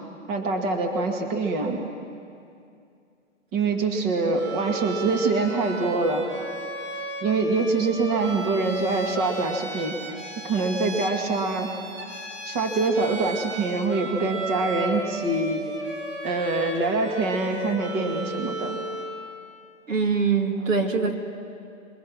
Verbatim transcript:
让大家的关系更圆满。因为就是玩手机的时间太多了，因为尤其是现在很多人就爱刷短视频，可能在家刷刷几个小时短视频，然后也不跟家人一起呃聊聊天、看看电影什么的。嗯，对，这个